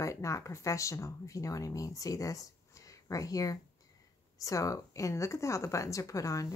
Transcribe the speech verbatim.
but not professional, if you know what I mean. See this right here? So, and look at how the buttons are put on.